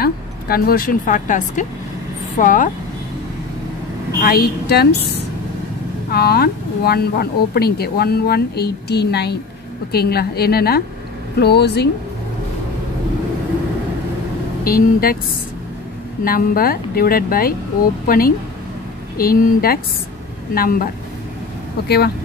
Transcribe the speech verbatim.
conversion factors for items on one one opening one one eighty-nine okayங்களா என்னன்னா closing index number divided by opening index number okay va